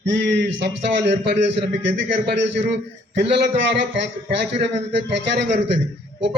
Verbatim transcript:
ఈ సంస్థ వాళ్ళు ఏర్పాటు చేసిన మీకు ఎందుకు ఏర్పాటు చేసారు? పిల్లల ద్వారా ప్రాచుర్యం అనేది ప్రచారం జరుగుతుంది.